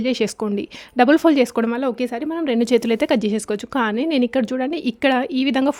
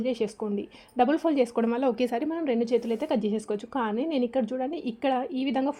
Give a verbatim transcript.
చేసేసుకోండి. Double fold చేసుకోవడం వల్ల ఒకేసారి మనం రెండు చేతులు అయితే కట్ చేసేసుకోవచ్చు. కానీ నేను ఇక్కడ చూడండి, ఇక్కడ ఈ విధంగా